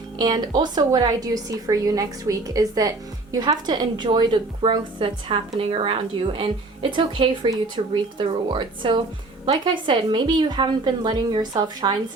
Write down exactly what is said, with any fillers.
And also what I do see for you next week is that you have to enjoy the growth that's happening around you, and it's okay for you to reap the reward. So like I said, maybe you haven't been letting yourself shine